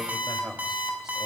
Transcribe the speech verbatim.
with the house.